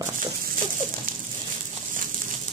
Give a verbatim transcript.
Basta.